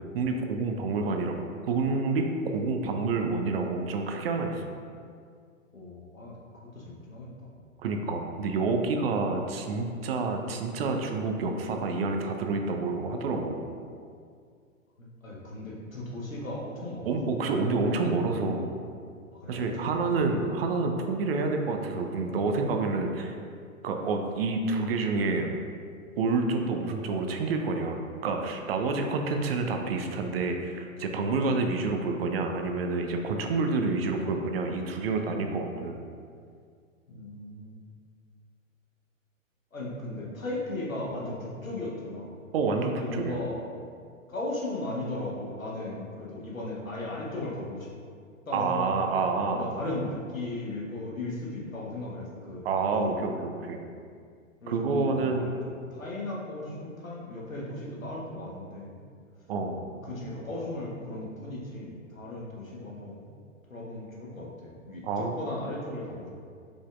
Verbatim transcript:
국립고궁박물관이라고 국립고궁박물원이라고 좀 크게 하나 있어. 오, 아, 그것도 재밌긴 하겠다. 그니까 근데 여기가 진짜 진짜 중국 역사가 이 안에 다 들어있다고 하더라고. 그래? 아니, 근데 두 도시가 엄청 엄, 어, 멀어서. 그래서 우리 엄청 멀어서 아, 그래? 사실 어떻게 갔어? 하나는 하나는 포기를 해야 될 것 같아서 그럼 너 생각에는 그러니까 어, 이 두 개 중에 뭘 좀 더 우선적으로 챙길 거냐? 그러니까 나머지 컨텐츠는 다 비슷한데 이제 박물관을 위주로 볼 거냐? 아니면은 이제 건축물들을 위주로 볼 거냐? 이 두 개로 나뉠 것 같고. 음, 아니, 근데 타이페이가 완전 북쪽이었잖아. 어 완전 북쪽이야. 뭔가 까오슝은 아니더라도 나는 그래도 이번엔 아예 아래쪽을 가보고 아, 싶다는 뭔가 아, 다른 느낌일 거일 수도 있다고 생각을 해서 그 아, 아, 오케이, 오케이, 오케이. 그래서 그거는 아래쪽 타이나 까오슝 타이 옆에 도시도 나올 건 많은데 어, 그 중에서 까오슝을 고르는 뿐이지 다른 도시도 한번 돌아보면 좋을 것 같아. 위, 아, 두, 보단 아래쪽을 가보고 싶어.